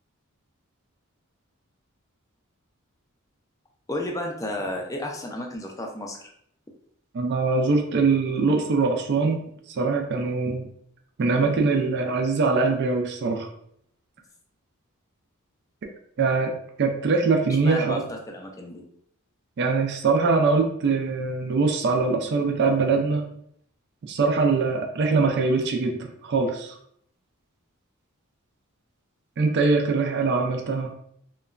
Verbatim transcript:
قول لي بقى انت، ايه احسن اماكن زرتها في مصر؟ أنا زرت الأقصر وأسوان الصراحة كانوا من الأماكن العزيزة على قلبي أوي الصراحة. يعني كانت رحلة في اشمعنى بقى النيل. اخترت الاماكن دي؟ يعني الصراحة أنا قلت آه، نبص على الآثار بتاع بلدنا. الصراحة الرحلة ما خيبتش جدا خالص. أنت إيه آخر رحلة عملتها؟